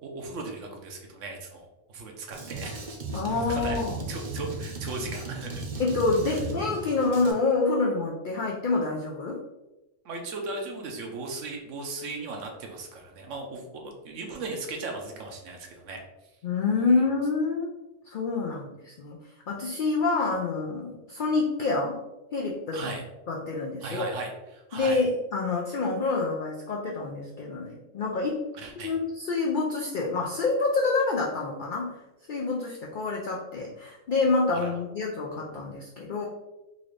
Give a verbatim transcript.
お, お風呂で磨くんですけどね、いつもお風呂に使ってあかなりちょちょ長時間えっとで電気のものをお風呂に持って入っても大丈夫？まあ一応大丈夫ですよ。防水防水にはなってますからね。まあおお湯船につけちゃまずいかもしれないですけどね。うーうん。ん、そうなんですね。私はあのソニックケア、フィリップスのはい。使ってるんですよ。はいはいはい。はい。で、あの私もお風呂の場合使ってたんですけどね、なんか一はい。瞬水没して、まあ水没がダメだったのかな。水没して壊れちゃって、で、またあら。同じやつを買ったんですけど、